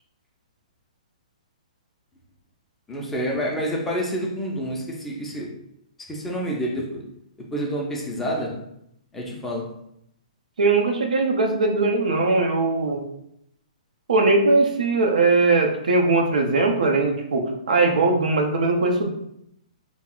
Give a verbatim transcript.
Não sei, mas mas é parecido com o Doom. Esqueci, esqueci, esqueci o nome dele. Depois, depois eu dou uma pesquisada, aí te falo. Sim, eu nunca cheguei a jogar esse Dead Running, não. Eu, pô, nem conhecia. É, tu tem algum outro exemplo, além, tipo, ah, é igual o Doom, mas eu também não conheço.